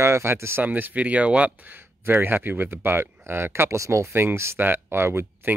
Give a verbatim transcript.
I've had to sum this video up. Very happy with the boat. A uh, couple of small things that I would think